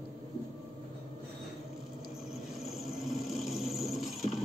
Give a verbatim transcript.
(no speech)